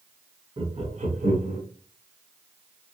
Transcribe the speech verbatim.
(no speech)